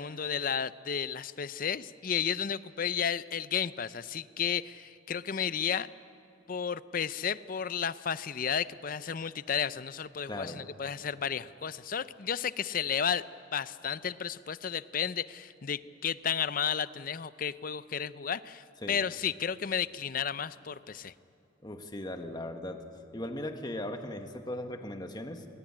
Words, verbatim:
mundo de, la, de las P Cs y ahí es donde ocupé ya el, el Game Pass. Así que creo que me iría por P C por la facilidad de que puedes hacer multitarea. O sea, no solo puedes claro. jugar, sino que puedes hacer varias cosas. Solo que yo sé que se eleva bastante el presupuesto, depende de qué tan armada la tenés o qué juegos querés jugar. Sí. Pero sí, creo que me declinara más por P C. Uf, sí, dale, la verdad. Igual mira que ahora que me dijiste todas las recomendaciones,